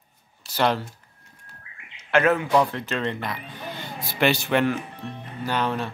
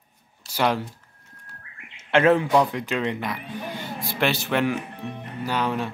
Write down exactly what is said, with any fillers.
So I don't bother doing that, especially when now and